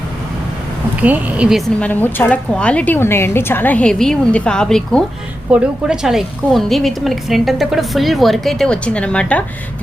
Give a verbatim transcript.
Okay, ఇవి మనము చాలా క్వాలిటీ ఉన్నాయండి, చాలా హెవీ ఉంది ఫ్యాబ్రిక్, పొడవు కూడా చాలా ఎక్కువ ఉంది. విత్ మనకి ఫ్రంట్ అంతా కూడా ఫుల్ వర్క్ అయితే వచ్చిందనమాట.